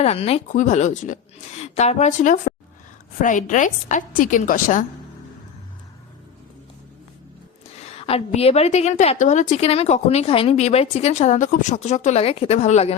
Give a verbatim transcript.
রান্নায় খুবই ভালো হয়েছিল। তারপরে ছিল ফ্রাইড রাইস আর চিকেন কষা। আর বিয়ে বাড়িতে কিন্তু এত ভালো চিকেন আমি কখনোই খাইনি। বিয়ে বাড়ির চিকেন সাধারণত খুব শক্ত শক্ত লাগে, খেতে ভালো লাগে না।